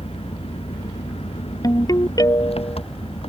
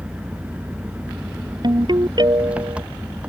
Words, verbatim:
(no speech)